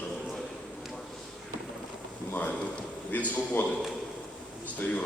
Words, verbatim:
Немає. Від Свободи. Стою.